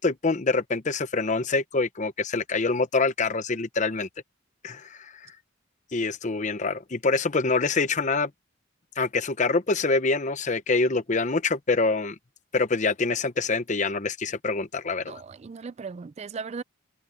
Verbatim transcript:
auto y pum, de repente se frenó en seco y como que se le cayó el motor al carro, así literalmente. Y estuvo bien raro. Y por eso pues no les he dicho nada, aunque su carro pues se ve bien, ¿no? Se ve que ellos lo cuidan mucho, pero, pero pues ya tiene ese antecedente y ya no les quise preguntar, la verdad. No, y no le preguntes, la verdad.